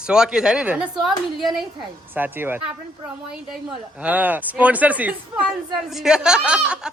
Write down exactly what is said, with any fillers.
સો કે થાય ને અને સો મિલિયન એ થાય. સાચી વાત. આપણે પ્રોમો ઇન્ટરવ્યુ મળે. હા, સ્પોન્સરશિપ સ્પોન્સરશિપ